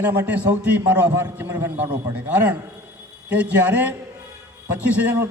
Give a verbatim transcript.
એના માટે સૌથી મારો આભાર ચિમનભાઈ માનવો પડે, કારણ કે જ્યારે પચીસ હજારનો